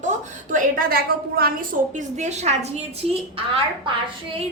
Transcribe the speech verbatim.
তো এটা দেখো পুরো আমি শোপিস দিয়ে সাজিয়েছি। আর পাশেই